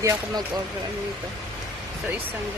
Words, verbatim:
Hindi ako mag-over ano nito. So, isang